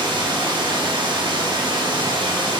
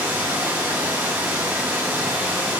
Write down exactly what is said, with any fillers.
(no speech)